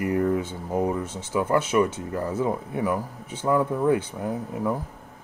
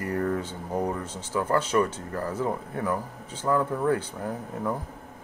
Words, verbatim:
gears and motors and stuff. I'll show it to you guys. It'll, you know, just line up and race, man, you know.